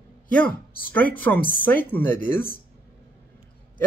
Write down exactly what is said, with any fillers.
Yeah, straight from Satan it is.